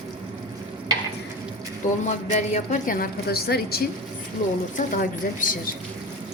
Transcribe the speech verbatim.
Dolma biber yaparken arkadaşlar için sulu olursa daha güzel pişer.